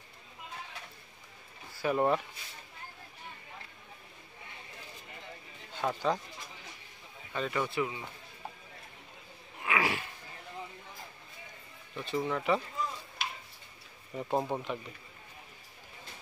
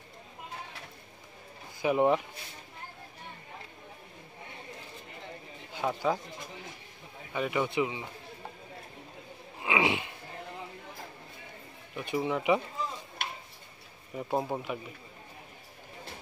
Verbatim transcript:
সালোয়ার, হাতা, আর এটা হচ্ছে ওড়না। হচ্ছে ওড়নাটা পম পম থাকবে।